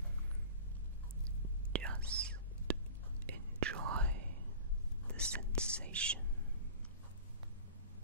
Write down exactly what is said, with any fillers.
Just enjoy the sensation